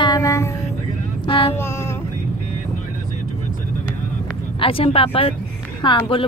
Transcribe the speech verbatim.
आज हम पापा हाँ बोलो